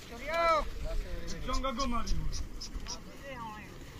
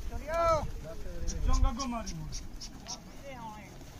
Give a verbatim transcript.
चंगा को मारी